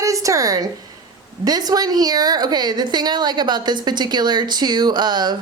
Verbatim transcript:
his turn. This one here, okay, the thing I like about this particular two of